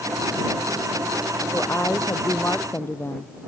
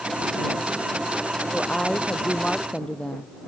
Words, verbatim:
Her eyes had remarks under them.